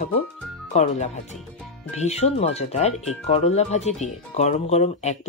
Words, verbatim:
খাবো করলা ভাজি। ভীষণ মজাদার এই করলা ভাজি দিয়ে গরম গরম এক